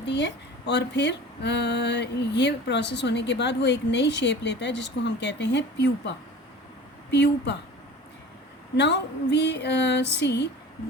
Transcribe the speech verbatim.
है और फिर ये प्रोसेस होने के बाद वो एक नई शेप लेता है जिसको हम कहते हैं pupa, pupa. Now we C